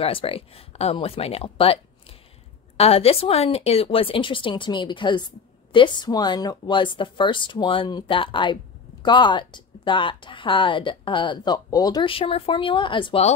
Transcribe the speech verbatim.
raspberry um, with my nail. But uh, this one is, was interesting to me because this one was the first one that I got that had uh, the older shimmer formula as well.